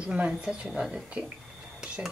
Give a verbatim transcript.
Zmęcać i dodati šest